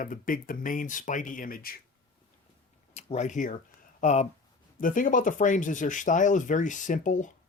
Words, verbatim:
have the big, the main Spidey image right here. Um, the thing about the frames is their style is very simple.